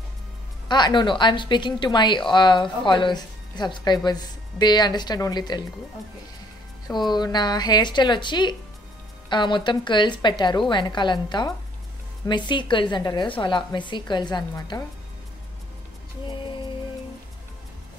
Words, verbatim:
Ah, no, no. I'm speaking to my uh, okay, followers, okay. subscribers. They understand only Telugu. Okay. So, na hairstyle vachi uh, mottam curls pettaru venakalanta. Messy curls antaru kada. So, ala messy curls anamata.